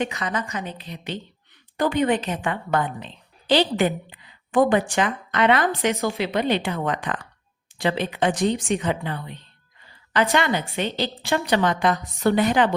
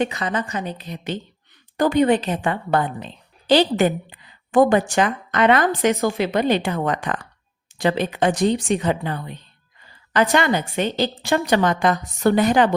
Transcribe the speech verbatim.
से खाना खाने कहती तो भी वह कहता बाद में। एक दिन वो बच्चा आराम से सोफे पर लेटा हुआ था जब एक अजीब सी घटना हुई। अचानक से एक चमचमाता सुनहरा